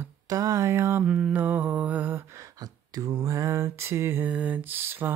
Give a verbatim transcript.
Da jag når at du altid svarer.